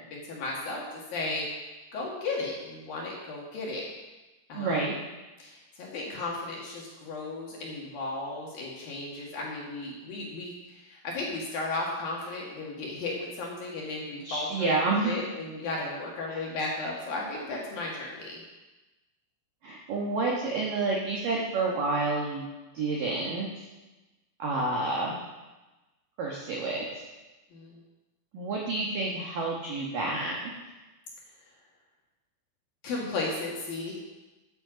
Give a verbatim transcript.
it to myself to say, "Go get it. You want it, go get it." Um, Right. so I think confidence just grows and evolves and changes. I mean, we we we I think we start off confident, then we get hit with something, and then we Sh falter a little yeah. bit, and we gotta work our way back up. So I think that's my journey. What and, like, you said for a while you didn't, uh, pursue it. Mm. What do you think held you back? Complacency.